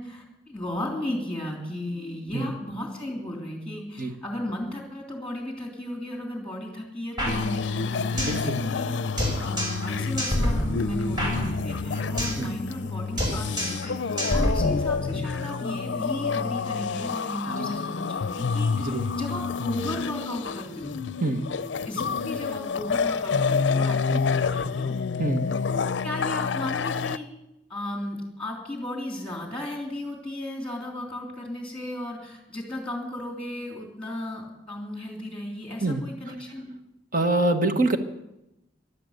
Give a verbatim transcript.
गौर नहीं किया कि ये आप हुँ, बहुत सही बोल रहे हैं कि जी, अगर मन थका है तो बॉडी भी थकी होगी और अगर बॉडी थकी है तो मन भी थका होगा। बिल्कुल। अ, वाइस वर्सा मैंने ओवरटाइम देखा है तो माइंड और बॉडी साथ चलते हैं। तो उसी हिसाब से शायद आप ये भी एग्री करेंगे और मैं आपसे सुनना चाहूँगी कि ज़रूर। जब आप ओवर वर्कआउट करते हो, हुँ, स्पेसिफिकली जब आप ओवर वर्कआउट करते हो अपनी बॉडी के लिए, हुँ। तो क्या ये आप मानेंगे कि अम, आपकी बॉडी ज़्यादा हेल्दी होती है ज़्यादा वर्कआउट करने से और जितना कम करोगे उतना कम हेल्दी रहेगी, ऐसा हुँ। कोई कनेक्शन? अ, बिल्कुल क